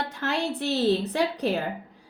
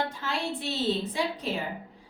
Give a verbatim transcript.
타이징, self-care.